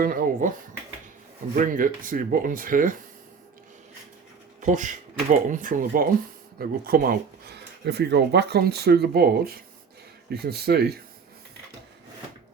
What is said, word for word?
Turn it over and bring it to your buttons here. Push the button from the bottom, it will come out. If you go back onto the board, you can see